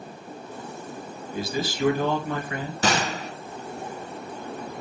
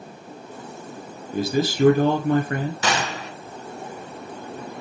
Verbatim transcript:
Is this your dog, my friend?